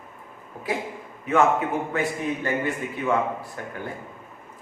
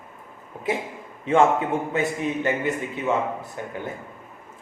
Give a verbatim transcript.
Okay, यो आपकी book में इसकी लैंग्वेज लिखी हुई आप सर कर लें।